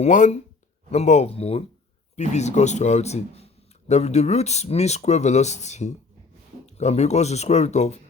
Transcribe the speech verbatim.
one number of mole, P V is equals to R T. The, the root mean square velocity can be equals to square root of